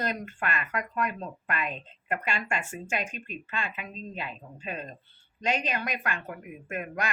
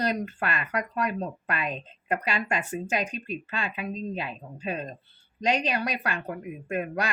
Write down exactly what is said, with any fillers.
เงินฝากค่อยๆหมดไปกับการตัดสินใจที่ผิดพลาดครั้งยิ่งใหญ่ของเธอและยังไม่ฟังคนอื่นเตือนว่า